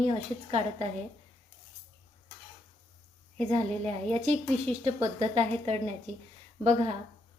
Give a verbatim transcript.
मी असेच काढत आहे. हे झालेले आहे. याची एक विशिष्ट पद्धत आहे तळण्याची. बघा